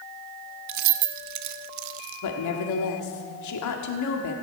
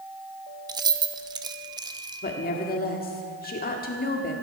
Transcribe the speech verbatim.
But nevertheless, she ought to know better.